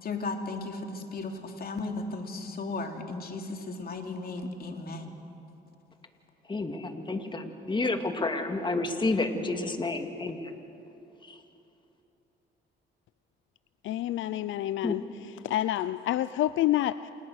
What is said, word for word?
Dear God, thank you for this beautiful family. Let them soar. In Jesus' mighty name, amen. Amen. Thank you, God. Beautiful prayer. I receive it in Jesus' name. Amen. Amen, amen, amen. And um, I was hoping that